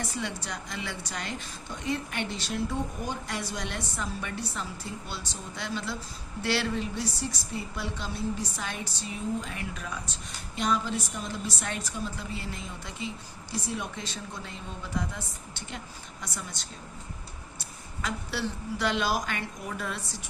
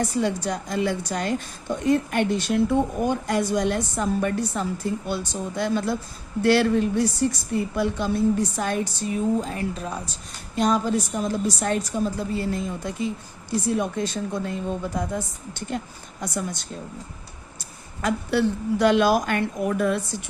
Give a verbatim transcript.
S लग जा लग जाए तो इन एडिशन टू और as well as somebody something also होता है, मतलब there will be six people coming besides you and राज। यहाँ पर इसका मतलब बिसाइड्स का मतलब ये नहीं होता कि किसी लोकेशन को नहीं वो बताता, ठीक है, समझ के होगा। अब द लॉ एंड ऑर्डर